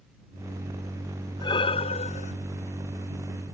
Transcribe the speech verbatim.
(no speech)